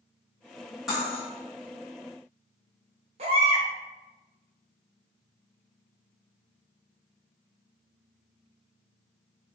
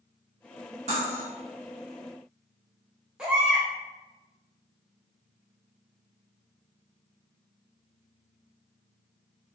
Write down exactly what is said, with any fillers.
(no speech)